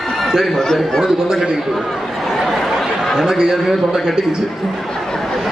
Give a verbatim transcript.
சரிம்மா சரி, உனக்கு தொண்டை கட்டிக்கிட்டு எனக்கு ஏற்கனவே தொண்டை கட்டிக்கிச்சு.